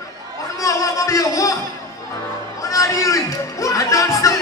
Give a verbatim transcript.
One more, one more, one more. One more. I don't stop.